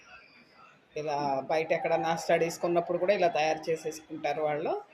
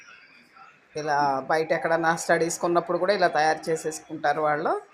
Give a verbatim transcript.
ఇలా బయట ఎక్కడన్నా స్టడీస్కి ఉన్నప్పుడు కూడా ఇలా తయారు చేసేసుకుంటారు వాళ్ళు.